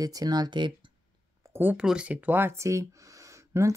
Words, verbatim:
în alte cupluri, situații. Nu